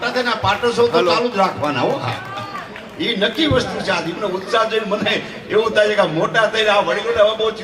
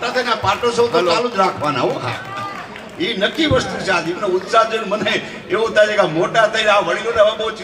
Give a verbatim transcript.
સાથેના પાટોત્સવ તો ચાલુ જ રાખવાના હો. હા, એ નક્કી વસ્તુ છે. આ જીવનો ઉત્સાહ જોઈને મને એવું થાય છે કે મોટા થઈને આ વડીલોને હવે બહુ